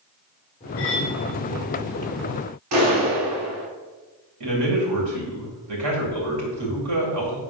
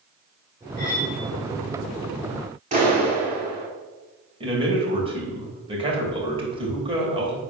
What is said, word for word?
In a minute or two, the caterpillar took the hookah out